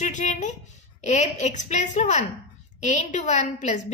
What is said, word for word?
Substitute చేయండి. ఏ X ప్లేస్లో one, ఏ into one plus